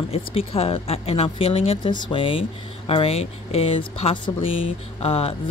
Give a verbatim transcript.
It's because, and I'm feeling it this way, all right, is possibly uh,